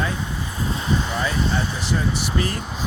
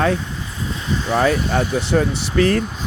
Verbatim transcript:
right, at a certain speed.